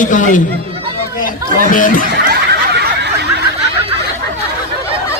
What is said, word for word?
Kawin. Robin.